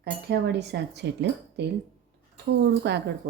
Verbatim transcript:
કાઠિયાવાડી શાક છે એટલે તેલ થોડુંક આગળ